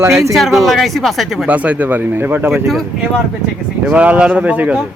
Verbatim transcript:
তিন চারবার লাগাইছি বাঁচাইতে পারি বাঁচাইতে পারি না এবারটা বেঁচে গেছে এবার বেঁচে গেছে এবার আল্লাহর বেঁচে গেছে